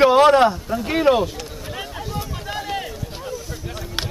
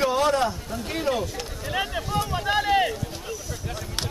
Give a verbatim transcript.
Ahora, tranquilos.